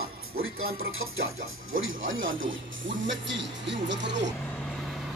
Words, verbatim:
บริการประทับใจบริหารงานโดยคุณแม็กกี้ริ้วนพโรจน์